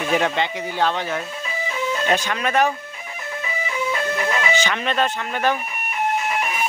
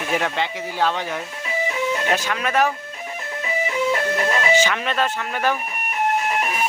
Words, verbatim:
যেটা ব্যাকে দিলে আওয়াজ হয়। সামনে দাও, সামনে দাও, সামনে দাও।